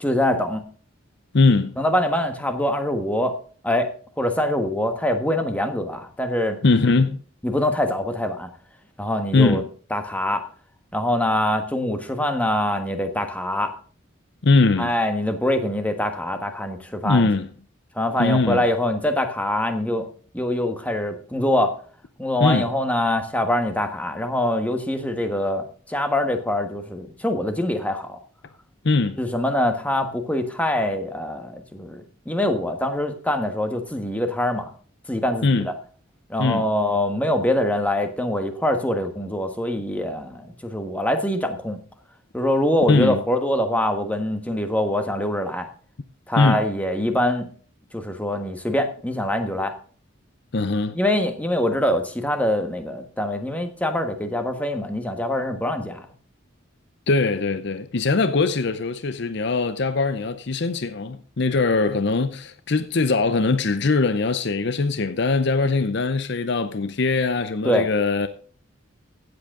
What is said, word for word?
就在那儿等，嗯等到八点半差不多二十五，哎，或者三十五，他也不会那么严格啊，但是嗯哼你不能太早或太晚，然后你就嗯打卡，然后呢中午吃饭呢你也得打卡，嗯哎，你的 break 你得打卡，打卡你吃饭，吃嗯吃完饭以后回来以嗯后你再打卡，你就又又开始工作，工作完以嗯后呢，下班儿你打卡，然后尤其是这个加班儿这块儿，就是其实我的经理还好，是嗯什么呢？他不会太呃，就是因为我当时干的时候就自己一个摊儿嘛，自己干自己嗯的，然嗯后没有别的人来跟我一块儿做这个工作，所以呃就是我来自己掌控。就是说，如果我觉得嗯活儿多的话，我跟经理说我想溜着来，他嗯也一般就是说你随便，你想来你就来。嗯哼因为因为我知道有其他的那个单位，因为加班儿得给加班儿费嘛，你想加班儿人是不让加的。对对对，以前在国企的时候，确实你要加班儿你要提申请。那阵儿可能之最早可能纸质的，你要写一个申请单，加班儿申请单涉及到补贴呀、什么这对个